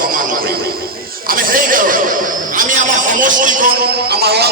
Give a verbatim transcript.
প্ৰমাণ কৰিম। আমি সেইকাৰণে আমি আমাৰ সমষ্টিখন আমাৰ